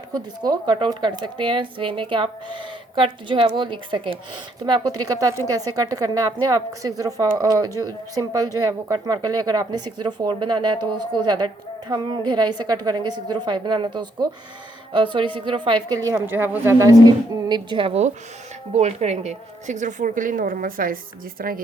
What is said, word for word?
खुद इसको cut out कर सकते हैं इस वे में कि आप कट जो है वो लिख सकें। तो मैं आपको तरीका बताती हूँ कैसे कट करना है। आपने आप सिक्स ज़ीरो फोर जो सिंपल जो है वो कट मार्कर ले। अगर आपने सिक्स ज़ीरो फोर बनाना है तो उसको ज़्यादा हम गहराई से कट करेंगे। सिक्स ज़ीरो फाइव बनाना तो उसको सॉरी सिक्स ज़ीरो फाइव के लिए हम जो है वो ज़्यादा इसकी निब जो है वो बोल्ड करेंगे। सिक्स ज़ीरो फोर के लिए नॉर्मल साइज़ जिस तरह